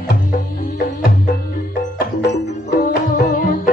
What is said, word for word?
(no speech)